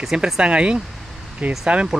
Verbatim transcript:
que siempre están ahí, que saben por